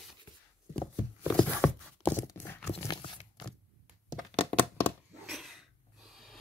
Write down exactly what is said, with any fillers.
(no speech)